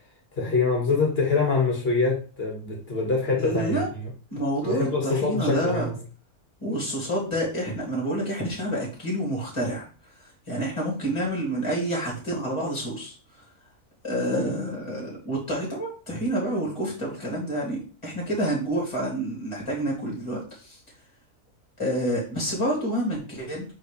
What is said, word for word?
طحينة بالذات الطحينة مع المشويات بتوديها في حتة تانية. لا، موضوع بحب الصوصات الطحينة بشكل عام. ده والصوصات ده، احنا ما انا بقول لك احنا شعب اكيل ومخترع. يعني احنا ممكن نعمل من اي حاجتين على بعض صوص. آه والطحينة طبعا، الطحينة بقى والكفتة والكلام ده، يعني احنا كده هنجوع فنحتاج ناكل دلوقتي. آه بس برضه مهما كان